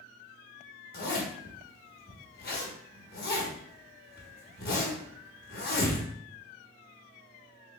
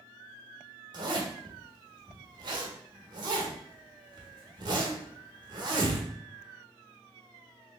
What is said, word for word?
(no speech)